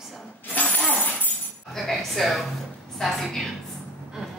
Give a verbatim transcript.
So, that's that. Okay, so sassy pants.